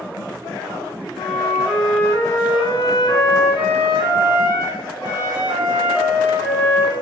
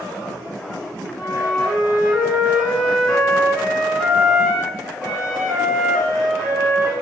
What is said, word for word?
(no speech)